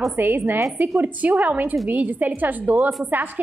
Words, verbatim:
vocês, né? Se curtiu realmente o vídeo, se ele te ajudou, se você acha que